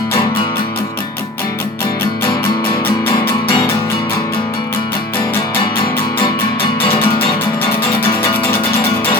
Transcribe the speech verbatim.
(no speech)